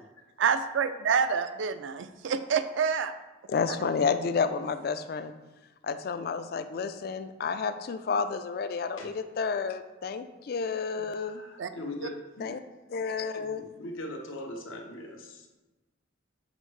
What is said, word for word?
I straightened that up, didn't I? Yeah. That's funny. I do that with my best friend. I tell him, I was like, listen, I have two fathers already. I don't need a third. Thank you. Thank Yeah, we get you. Thank you. we get that all the time. Yes.